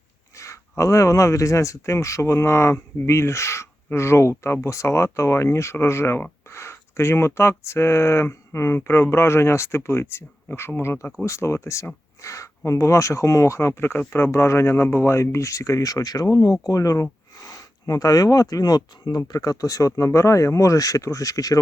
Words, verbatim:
Але вона відрізняється тим, що вона більш жовта або салатова, ніж рожева. Скажімо так, це преображення з теплиці, якщо можна так висловитися. От, бо в наших умовах, наприклад, преображення набиває більш цікавішого червоного кольору. От, а віват, він, от, наприклад, ось от набирає, може ще трошечки червоного.